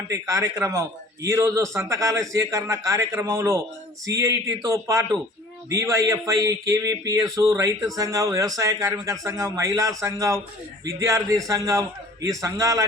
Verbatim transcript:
కార్యక్రమం ఈరోజు సంతకాల సేకరణ కార్యక్రమంలో సిఐటితో పాటు డివైఎఫ్ఐ, కేవీపీఎస్, రైతు సంఘం, వ్యవసాయ కార్మిక సంఘం, మహిళా సంఘం, విద్యార్థి సంఘం, ఈ సంఘాల